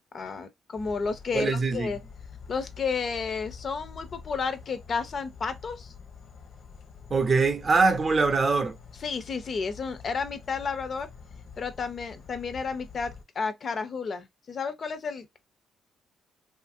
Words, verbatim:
Ah, como los que, ¿Cuál es los ese? que, los que son muy popular que cazan patos. Ok. Ah, como un labrador. Sí, sí, sí, es un, era mitad labrador, pero también, también era mitad ah, carajula. ¿Sí sabes cuál es el?